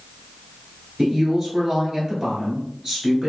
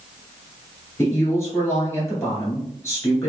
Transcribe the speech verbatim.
The eels were lying at the bottom, stupid